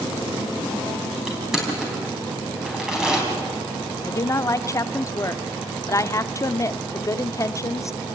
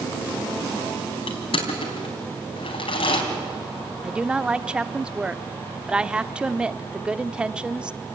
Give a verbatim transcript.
I do not like Chaplin's work, but I have to admit the good intentions